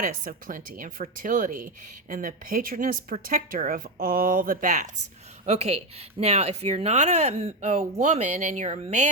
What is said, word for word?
goddess of plenty and fertility and the patroness protector of all the bats. Okay, now if you're not a, a woman and you're a man,